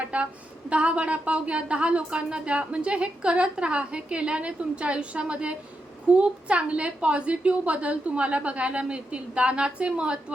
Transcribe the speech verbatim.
दहा वडापाव घ्या, दहा लोकांना द्या. म्हणजे हे करत राहा. हे केल्याने तुमच्या आयुष्यामध्ये खूप चांगले पॉझिटिव्ह बदल तुम्हाला बघायला मिळतील. दानाचे महत्त्व